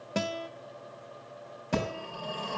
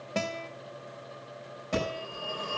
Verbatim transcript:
(no speech)